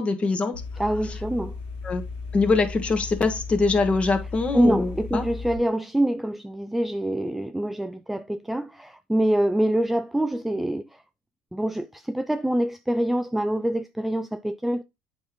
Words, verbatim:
Dépaysante. Ah oui, sûrement. Heu, au niveau de la culture, je sais pas si tu es déjà allée au Japon Non, ou écoute, pas? je suis allée en Chine et comme je te disais, j'ai moi j'ai habité à Pékin, mais heu, mais le Japon, je sais bon, je c'est peut-être mon expérience, ma mauvaise expérience à Pékin